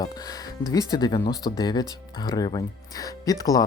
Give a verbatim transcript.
двісті дев'яносто дев'ять гривень. Підклад